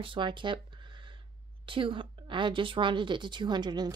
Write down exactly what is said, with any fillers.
So I kept two, I just rounded it to two hundred